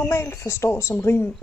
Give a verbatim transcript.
normalt forstår som rim